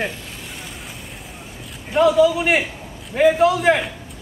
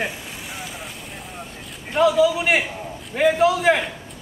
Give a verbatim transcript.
이사오 도구니 왜 도우제